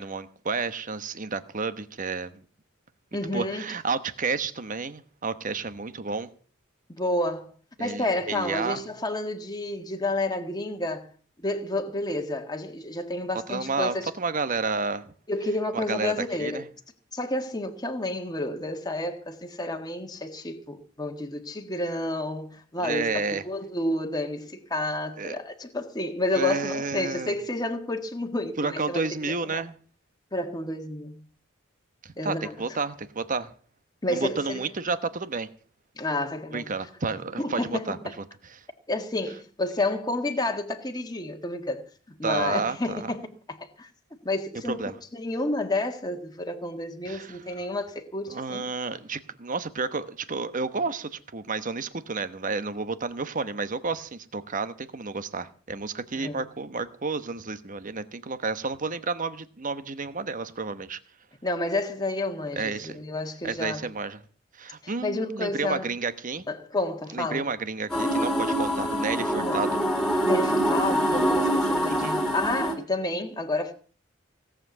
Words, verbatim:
One Questions, In The Club, que é muito boa. Uhum. Outcast também. Outcast é muito bom. Boa. Mas espera, calma, a gente A I A. tá falando de, de galera gringa. Be- vo- beleza, a gente já tem Falta bastante uma, coisas. falta uma galera, Eu queria uma uma coisa galera daqui, brasileira. né? Só que assim, o que eu lembro dessa época, sinceramente, é tipo Bandido Tigrão, Valesca É, Popozuda, M C é, Catra, tipo assim, mas eu gosto bastante. Eu sei que é, você já não curte muito, aí Furacão você vai ter que dois mil, aturar. né? Furacão dois mil, Tá, tem que exato. botar, tem que botar. Não Mas você, botando você- muito já tá tudo bem. Ah, sacanagem. Brincando, tá, pode botar, pode botar. É assim, você é um convidado, tá queridinho, tô brincando. Mas, Tá, tá, mas sem você não problema. curte nenhuma dessas do Furacão dois mil? Você não tem nenhuma que você curte assim? Ah, de- nossa, pior que eu, tipo, eu gosto, tipo, mas eu não escuto, né? Não, vai- não vou botar no meu fone, mas eu gosto sim, se tocar, não tem como não gostar. É música que É. marcou, marcou os anos dois mil ali, né? Tem que colocar. Eu só não vou lembrar nome de, nome de nenhuma delas, provavelmente. Não, mas essas aí eu manjo, É essas esse, aí eu acho que eu essa aí você já. manja. Mas Hum, uma lembrei uma coisa. gringa aqui, hein? Ah, conta, Lembrei uma fala. gringa aqui que não pode faltar. Nelly Furtado. Nelly Furtado, boa, esqueci também. Uhum. Ah, e também, agora